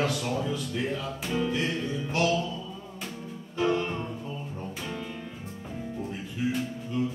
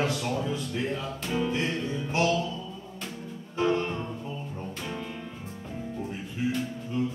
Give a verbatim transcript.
Som just det att det är barn från och mitt huvud